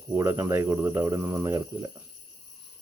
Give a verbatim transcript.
കൂടൊക്കെ ഉണ്ടാക്കി കൊടുത്തിട്ട് അവിടെ ഒന്നും വന്ന് കിടക്കില്ല.